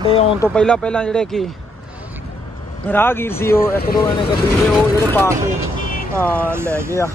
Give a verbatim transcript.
ਤੇ ਆਉਣ ਤੋਂ ਪਹਿਲਾਂ ਪਹਿਲਾਂ ਜਿਹੜੇ ਕਿ ਰਾਹਗੀਰ ਸੀ ਉਹ ਇੱਕ ਦੋ ਜਣੇ ਗੱਡੀ ਦੇ ਉਹ ਜਿਹੜੇ ਪਾ ਕੇ ਲੈ ਗਏ ਆ।